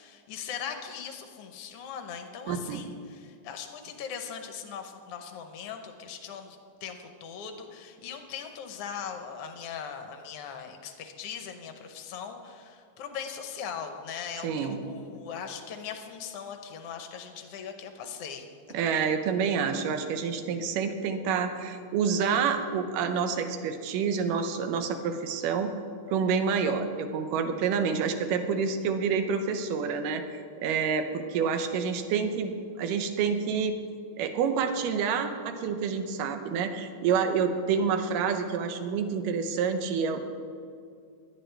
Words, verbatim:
E será que isso funciona? Então, assim, acho muito interessante esse nosso, nosso momento, eu questiono o tempo todo, e eu tento usar a minha, a minha expertise, a minha profissão, para o bem social, né? É o que eu acho que é a minha função aqui, eu não acho que a gente veio aqui a passeio. É, eu também acho, eu acho que a gente tem que sempre tentar usar a nossa expertise, a nossa, a nossa profissão para um bem maior, eu concordo plenamente, eu acho que até por isso que eu virei professora, né? É, porque eu acho que a gente tem que, a gente tem que é, compartilhar aquilo que a gente sabe, né? Eu, eu tenho uma frase que eu acho muito interessante e eu